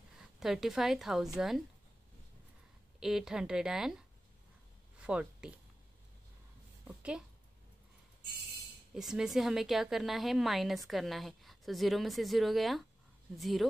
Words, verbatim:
thirty-five thousand eight hundred forty। Okay, इसमें से हमें क्या करना है, माइनस करना है। सो ज़ीरो में से ज़ीरो गया, ज़ीरो